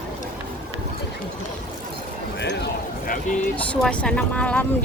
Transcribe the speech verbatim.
Suasana malam